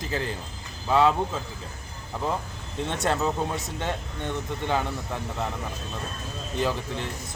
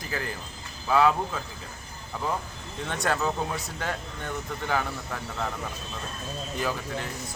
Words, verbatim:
കരയുമാണ് ബാബു കർട്ടിക്കര. അപ്പോൾ ഇന്ന് chamber of കൊമേഴ്സിൻ്റെ നേതൃത്വത്തിലാണ് ഇന്നത്തെ അന്നദാനം നടത്തുന്നത്. ഈ യോഗത്തിൽ